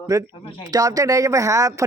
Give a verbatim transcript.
หรือจอบจังไหนจะไปหา